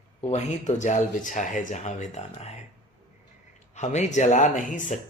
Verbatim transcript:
वहीं तो जाल बिछा है जहां वे दाना है। हमें जला नहीं सकते